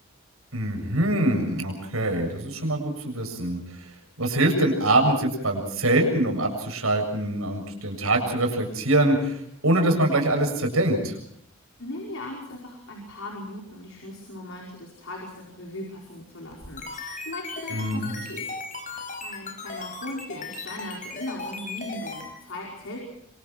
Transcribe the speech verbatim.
Mhm, okay, das ist schon mal gut zu wissen. Was hilft denn abends jetzt beim Zelten, um abzuschalten und den Tag zu reflektieren, ohne dass man gleich alles zerdenkt? Nimm dir abends einfach ein paar Minuten, um die schönsten Momente des Tages ins Revue passieren zu lassen. Vielleicht mit einer Mhm. Tasse Tee. Ein kleiner Fund wie ein Stein als Erinnerung neben dem Zei- Zelt